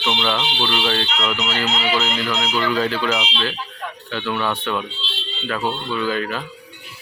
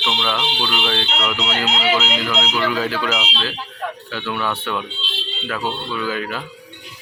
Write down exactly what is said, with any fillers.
তোমরা গরুর গাড়ি দেখতে পারো, তোমরা মনে করে এমনি ধরনের গরুর গাড়িতে করে আসবে, তোমরা আসতে পারো। দেখো গরুর গাড়িটা।